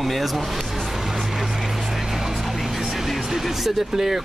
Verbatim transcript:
mesmo. C D player